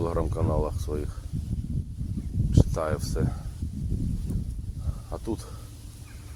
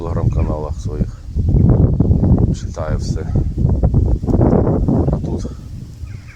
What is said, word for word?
в телеграм-каналах своїх. Читаю все. А тут